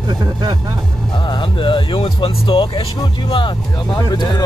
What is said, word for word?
Ah, haben wir Jungs von Stork echt gut gemacht. Ja, Mann, bitte.